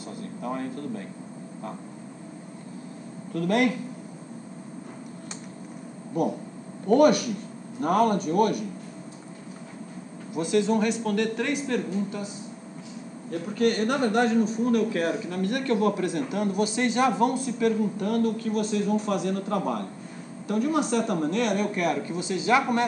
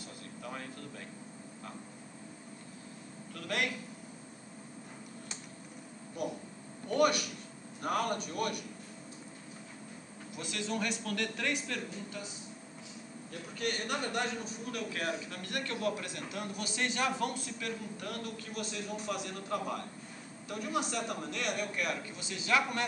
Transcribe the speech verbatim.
sozinho. Então aí tudo bem. Tá? Tudo bem? Bom, hoje, na aula de hoje, vocês vão responder três perguntas. É porque, na verdade, no fundo eu quero que, na medida que eu vou apresentando, vocês já vão se perguntando o que vocês vão fazer no trabalho. Então, de uma certa maneira, eu quero que vocês já comecem